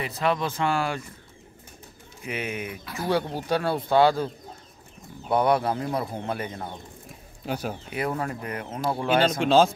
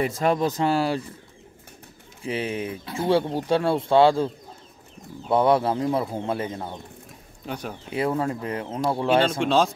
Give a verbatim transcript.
साहब असां चूहे कबूतर ने उस्ताद बाबा गामी मरहूम अले जनाब। अच्छा ये उन्होंने उन्होंने को